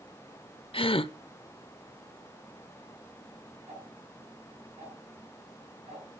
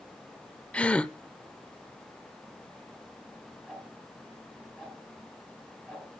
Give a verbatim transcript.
(no speech)